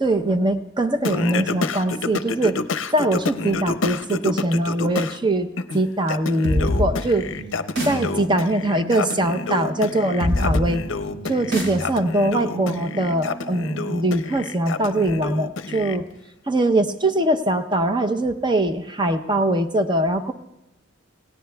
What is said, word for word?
对，也没跟这个也没什么关系。就是在我去吉打这次之前呢，我有去吉打旅游过，就在吉打里面，它有一个小岛叫做兰卡威，就其实也是很多外国的嗯旅客喜欢到这里玩的。就它其实也是就是一个小岛，然后也就是被海包围着的，然后